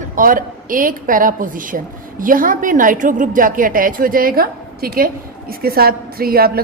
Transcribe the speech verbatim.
और एक para position, यहाँ पे नाइट्रो ग्रुप जाके अटैच हो जाएगा, ठीक है। इसके साथ थ्री आप